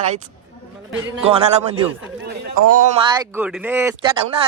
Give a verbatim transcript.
कोणाला पण देऊ. ओ माय गुडनेस त्या टाकू ना